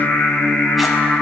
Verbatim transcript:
(no speech)